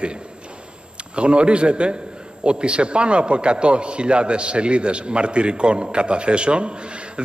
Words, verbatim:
Γνωρίζετε ότι σε πάνω από εκατό χιλιάδες σελίδες μαρτυρικών καταθέσεων